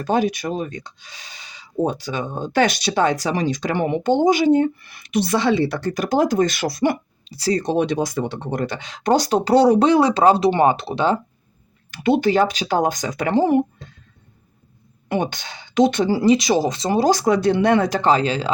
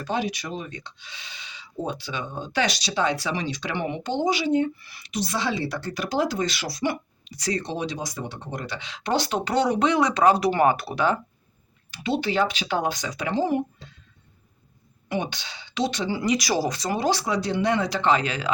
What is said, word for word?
парі чоловік. От, теж читається мені в прямому положенні. Тут взагалі такий триплет вийшов, ну, цій колоді властиво так говорити, просто проробили правду матку, да? Тут я б читала все в прямому. От, тут нічого в цьому розкладі не натякає